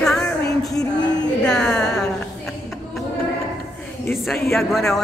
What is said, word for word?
Carmen, querida! Isso aí, agora é hora.